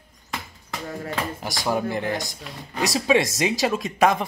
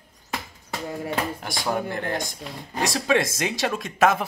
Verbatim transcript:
Eu agradeço. A senhora merece. Esse presente era o que tava